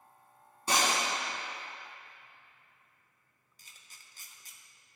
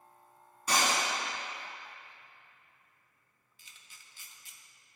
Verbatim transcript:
(no speech)